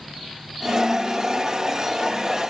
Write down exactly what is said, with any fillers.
(no speech)